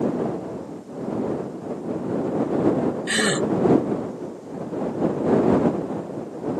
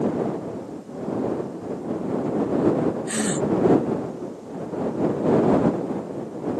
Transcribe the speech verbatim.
(no speech)